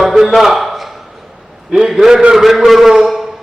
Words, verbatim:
ಈ ಗ್ರೇಟರ್ ಬೆಂಗಳೂರು